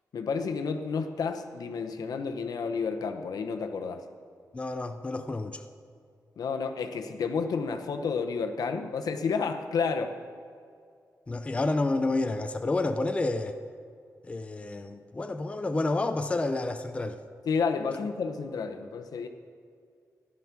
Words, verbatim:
Me parece que no, no estás dimensionando quién era Oliver Kahn, por ahí no te acordás. No, no, no lo juro mucho. No, no, es que si te muestro una foto de Oliver Kahn, vas a decir, ah, claro. No, y ahora no, me- no me viene a casa. Pero bueno, ponele. eh, bueno, pongámoslo. Bueno, vamos a pasar a la, a la central. Sí, dale, pasemos a los centrales, me parece bien.